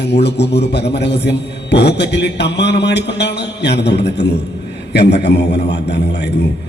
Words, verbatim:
ഉള്ളുക്കുന്നൊരു പരമരഹസ്യം പോക്കറ്റിലിട്ട് അമ്മാനം ആടിക്കൊണ്ടാണ് ഞാനത് അവിടെ നിൽക്കുന്നത്. എന്തൊക്കെ മോഹന വാഗ്ദാനങ്ങളായിരുന്നു.